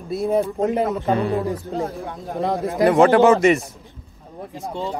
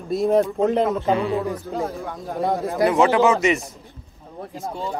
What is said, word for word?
beam has pulled and current load is below. Now this what about this?